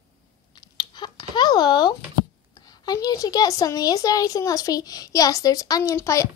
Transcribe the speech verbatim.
H hello? I'm here to get something. Is there anything that's free? Yes, there's onion pie,